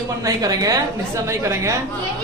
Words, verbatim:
नहीं करेंगे, निश्चय नहीं करेंगे।